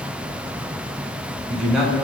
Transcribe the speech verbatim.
Ginagawa